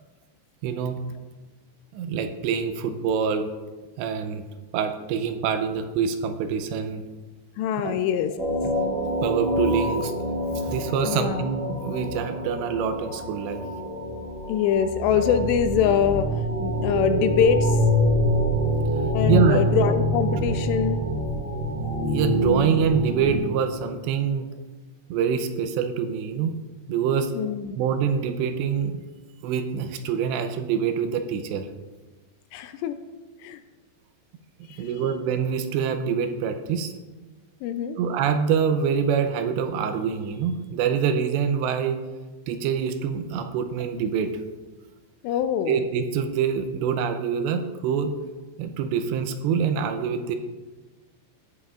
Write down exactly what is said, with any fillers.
you know, like playing football and part, taking part in the quiz competition, Ah, yes. power to links. This was something Uh, which I have done a lot in school life. yes. Also, these uh, uh, debates Yeah, and uh, drawing competition. yeah, drawing and debate was something very special to me, you know, because Hmm. more than debating with student, I should debate with the teacher. Because when we used to have debate practice, so Mm-hmm. I have the very bad habit of arguing, you know. That is the reason why teacher used to uh, put me in debate. They, Oh. they, should, they don't argue with her, go to different school and argue with the